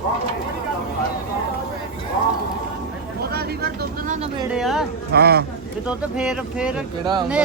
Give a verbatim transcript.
ਉਹਦਾ ਸੀ ਫਿਰ ਦੁੱਧ ਨਾਲ ਨਵੇੜਿਆ ਹਾਂ ਵੀ ਦੁੱਧ ਫੇਰ ਫੇਰ ਕਿਹੜਾ